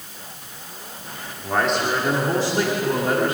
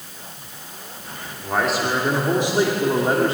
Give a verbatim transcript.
Weiss are in a whole sleep full of letters.